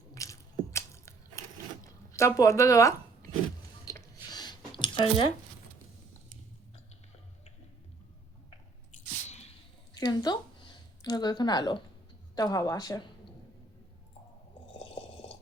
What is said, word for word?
তারপর দেওয়া এই যে কিন্তু এখন আলো তা হাওয়া আসে